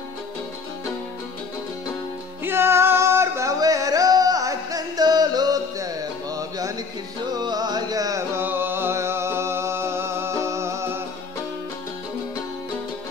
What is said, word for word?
Yar bawero akandolote babyan kisho aga